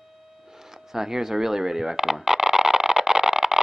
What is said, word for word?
So here's a really radioactive one.